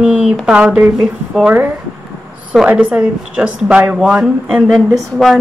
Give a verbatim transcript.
any powder before, so I decided to just buy one. And then this one